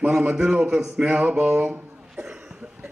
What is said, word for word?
మన మధ్యలో ఒక స్నేహభావం